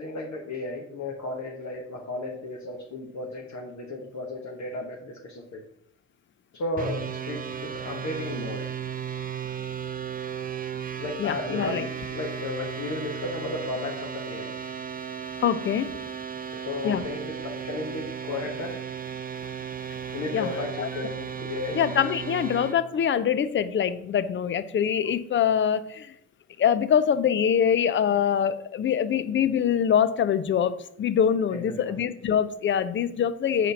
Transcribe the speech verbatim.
Something like the A I in a college, like a college based on school projects and research projects and database discussion thing. So it, it's updating more. Like Yeah, uh, you yeah, right. like uh, like we will discuss about the drawbacks of the A I. Okay. So Yeah, can you please can you please go ahead, sir? Any yeah. drawbacks of the A I? Yeah, coming, yeah, drawbacks we already said like that. No, actually, if uh, uh, because of the A I, uh, we, we we will lost our jobs. We don't know this Exactly. these jobs. Yeah, these jobs the